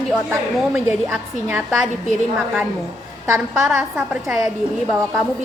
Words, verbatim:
di otakmu menjadi aksi nyata di piring makanmu. Tanpa rasa percaya diri bahwa kamu